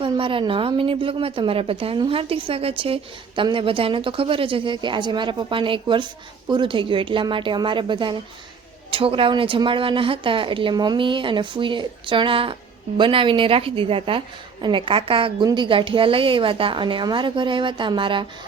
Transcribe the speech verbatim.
મારા નવા મિની બ્લોગમાં તમારા બધાનું હાર્દિક સ્વાગત છે। તમને બધાને તો ખબર જ હશે કે આજે મારા પપ્પાને એક વર્ષ પૂરું થઈ ગયું, એટલા માટે અમારે બધાને છોકરાઓને જમાડવાના હતા, એટલે મમ્મી અને ફૂઈ ચણા બનાવીને રાખી દીધા હતા અને કાકા ગુંદી ગાંઠિયા લઈ આવ્યા હતા અને અમારા ઘરે આવ્યા હતા મારા